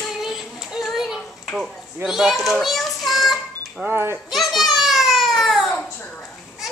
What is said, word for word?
Oh, you gotta back it up. All right. Go, go!